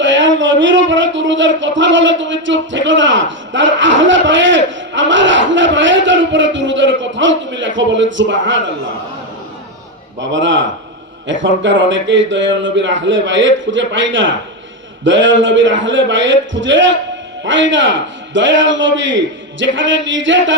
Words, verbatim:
দয়াল নবীর উপরে দুরূদের কথা বলে তুমি চুপ থেকো না, তার আহলে বাইত আমার আহলে বাইতের উপরে দুরূদের কথাও তুমি লেখো, বলেন সুবহানাল্লাহ। বাবারা, এখনকার অনেকেই দয়াল নবীর আহলে বাইত খুঁজে পায় না, দয়াল নবীর আহলে বাইত খুঁজে পায় না। দয়াল নবী যেখানে নিজে